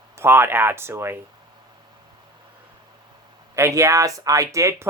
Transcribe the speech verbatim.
plot, actually. And yes, I did put